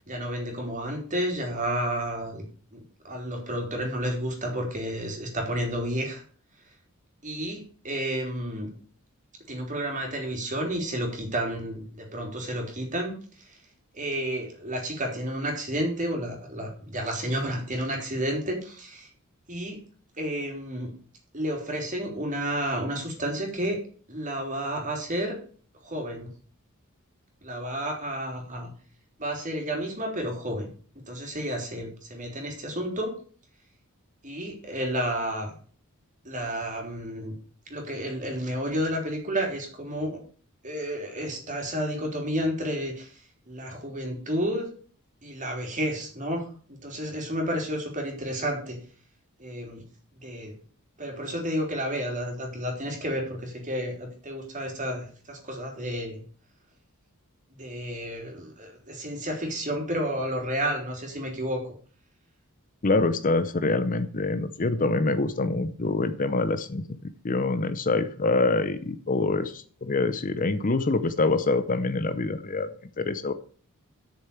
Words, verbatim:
ya no vende como antes, ya a los productores no les gusta porque se está poniendo vieja. Y em, tiene un programa de televisión y se lo quitan, de pronto se lo quitan. Eh, la chica tiene un accidente, o la, la- ya la señora tiene un accidente y em, le ofrecen una, una sustancia que la va a hacer joven, la va a, a- va a ser ella misma, pero joven. Entonces ella se, se mete en este asunto y eh, la, la, mm, lo que, el, el meollo de la película es como eh, está esa dicotomía entre la juventud y la vejez, ¿no? Entonces eso me pareció súper interesante. eh, de- pero por eso te digo que la veas, la, la- la tienes que ver porque sé que a ti te gustan estas, estas cosas de, de, de ciencia ficción, pero a lo real, no sé si me equivoco. Claro, estás realmente en lo cierto. A mí me gusta mucho el tema de la ciencia ficción, el sci-fi y todo eso, se podría decir. E incluso lo que está basado también en la vida real. Me interesa